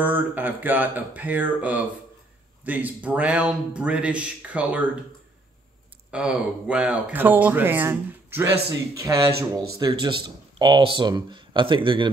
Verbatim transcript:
I've got a pair of these brown British colored, oh wow, kind Cole of dressy, hand. dressy casuals. They're just awesome. I think they're going to